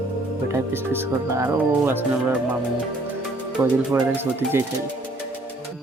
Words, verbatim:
ওটাই piece piece করলো। আর ও আসলে আমরা মামু কদিন পরে তাকে সত্যি চাইতে